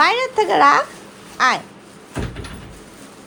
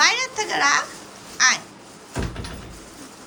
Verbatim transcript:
বাইরের থেকে রাখ, আয়।